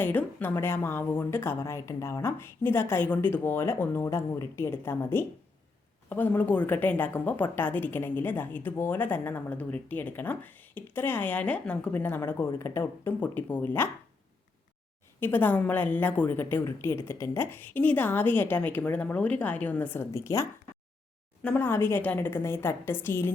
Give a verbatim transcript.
സൈഡും നമ്മുടെ ആ മാവ് കൊണ്ട് കവറായിട്ടുണ്ടാവണം. ഇനി ഇതാ കൈ കൊണ്ട് ഇതുപോലെ ഒന്നുകൂടെ അങ്ങ് ഉരുട്ടിയെടുത്താൽ മതി. അപ്പോൾ നമ്മൾ കൊഴുക്കട്ട ഉണ്ടാക്കുമ്പോൾ പൊട്ടാതിരിക്കണമെങ്കിൽ ഇതാ ഇതുപോലെ തന്നെ നമ്മളത് ഉരുട്ടിയെടുക്കണം. ഇത്ര ആയാൽ നമുക്ക് പിന്നെ നമ്മുടെ കൊഴുക്കട്ട ഒട്ടും പൊട്ടിപ്പോവില്ല. ഇപ്പോൾ ഇതാ നമ്മളെല്ലാ കൊഴുക്കട്ടയും ഉരുട്ടിയെടുത്തിട്ടുണ്ട്. ഇനി ഇത് ആവി കയറ്റാൻ വയ്ക്കുമ്പോൾ നമ്മൾ ഒരു കാര്യം ഒന്ന് ശ്രദ്ധിക്കുക. നമ്മൾ ആവി കയറ്റാൻ എടുക്കുന്ന ഈ തട്ട് സ്റ്റീലിൻ്റെ